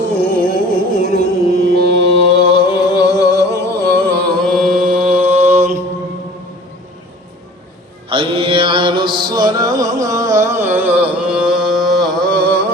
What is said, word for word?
حي على الصلاة